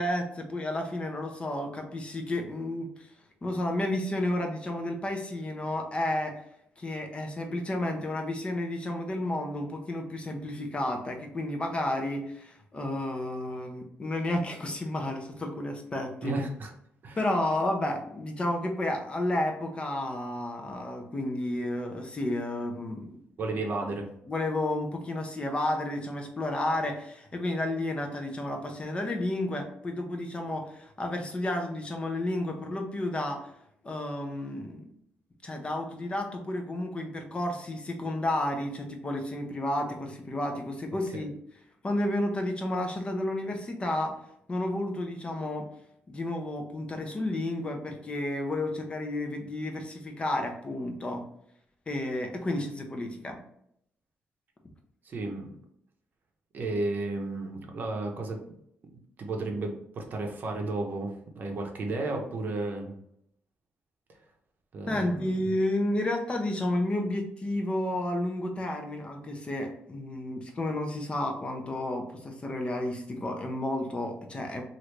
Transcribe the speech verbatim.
poi alla fine non lo so, capisci che, mm, non lo so, la mia visione ora, diciamo, del paesino è che è semplicemente una visione, diciamo, del mondo un pochino più semplificata, che quindi magari eh, non è neanche così male sotto alcuni aspetti. Però vabbè, diciamo che poi a- all'epoca, quindi eh, sì, ehm, Volevi evadere. volevo un pochino sì evadere, diciamo, esplorare e quindi da lì è nata, diciamo, la passione delle lingue. Poi dopo, diciamo, aver studiato, diciamo, le lingue per lo più da, ehm, cioè, da autodidatto oppure comunque in percorsi secondari, cioè tipo lezioni private, corsi privati, cose Ok. così. Quando è venuta, diciamo, la scelta dell'università, non ho voluto, diciamo, di nuovo puntare su lingue perché volevo cercare di, di diversificare, appunto, e, e quindi scienze politiche. Sì, e la cosa ti potrebbe portare a fare dopo? Hai qualche idea oppure... eh, Senti, in realtà diciamo il mio obiettivo a lungo termine, anche se mh, siccome non si sa quanto possa essere realistico, è molto, cioè è